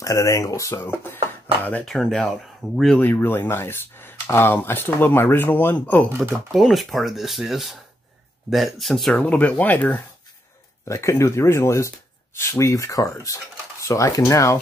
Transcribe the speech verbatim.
at an angle. So uh, that turned out really, really nice. Um, I still love my original one. Oh, but the bonus part of this is that since they're a little bit wider, that I couldn't do with the original, is sleeved cards. So I can now